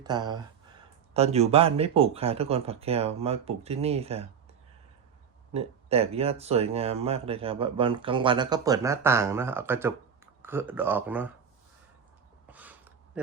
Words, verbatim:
ตาตอนอยู่บ้านไม่ปลูกค่ะทุกคนผักแคลมาปลูกที่นี่ค่ะเนี่ยแตกยอดสวยงามมากเลยค่ะวันกลางวันแล้วก็เปิดหน้าต่างนะเอากระจกออกเนาะ